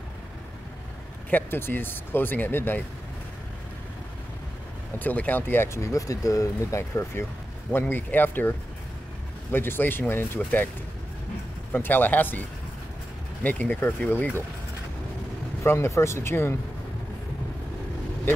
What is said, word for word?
kept Tootsie's closing at midnight until the county actually lifted the midnight curfew. One week after, legislation went into effect from Tallahassee, making the curfew illegal. From the first of June,